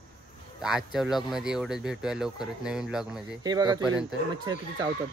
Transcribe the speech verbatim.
आजच्या व्लॉग मध्ये एवढंच, भेटूया लवकरच नवीन व्लॉग मध्ये. हे बघा पर्यंत मच्छर किती चावतात.